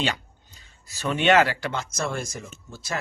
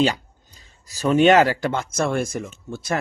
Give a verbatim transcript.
সোনিয়ার একটা বাচ্চা হয়েছিল, বুঝছেন?